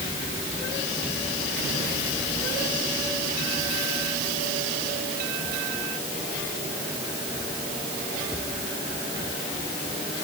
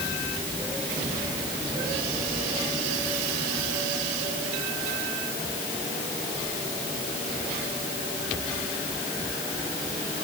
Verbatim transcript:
(no speech)